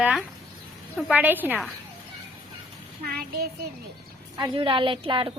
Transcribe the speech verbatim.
నువ్వు పడేసినావా? అది చూడాలి ఎట్లా ఆడుకో.